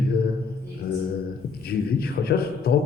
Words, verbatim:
dziwić, chociaż to